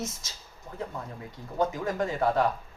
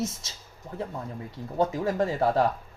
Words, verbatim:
哇！一萬又未見過，哇！屌你乜嘢達達？